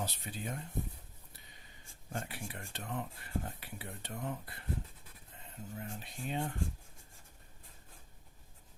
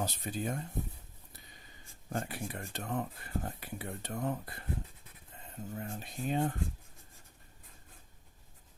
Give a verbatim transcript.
last video. That can go dark, that can go dark, and around here,